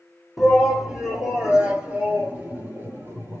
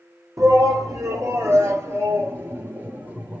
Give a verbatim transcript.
Proprio ora